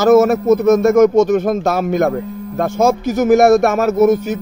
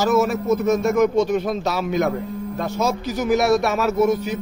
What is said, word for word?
আরো অনেক প্রতিবেদন দেখে ওই প্রতিবেদন দাম মিলাবে, যা সব কিছু মিলায় যদি আমার গরু চিপ